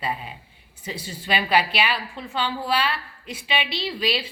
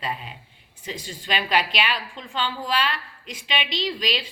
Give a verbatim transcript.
है। स्वयं का क्या फुल फॉर्म हुआ? Study waves